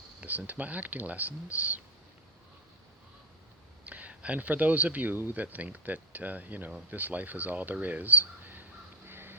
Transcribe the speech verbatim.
listen to my acting lessons. And for those of you that think that, uh, you know, this life is all there is,